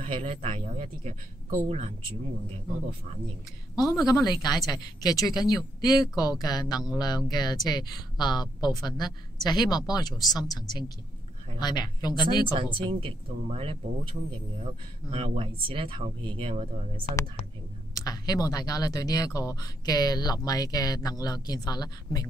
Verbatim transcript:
氣咧，但係有一啲嘅高難轉換嘅嗰個反應。我可唔可以咁樣理解就係、是，其實最緊要呢一個嘅能量嘅即係啊部分咧，就係、是、希望幫你做深層清潔。係咪啊？用緊呢一個深層清潔同埋咧補充營養啊，維持咧頭皮嘅我哋話嘅生態平衡。啊，希望大家咧對呢一個嘅納米嘅能量見法咧明